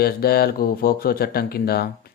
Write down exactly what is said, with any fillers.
yes దయాల్కు POCSO చట్టం కింద